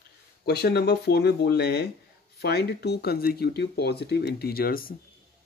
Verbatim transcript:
question number four में बोल रहे हैं find to consecutive positive integers